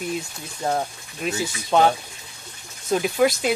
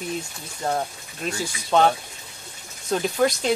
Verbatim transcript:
This is a greasy, greasy spot. spot. So the first stage